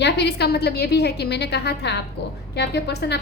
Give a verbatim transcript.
या फिर इसका मतलब ये भी है कि मैंने कहा था आपको कि आपके पर्सन